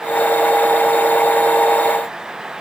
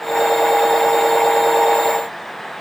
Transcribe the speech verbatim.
(no speech)